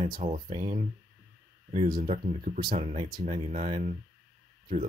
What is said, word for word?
Hall of Fame, and he was inducted into Cooperstown in nineteen ninety-nine through the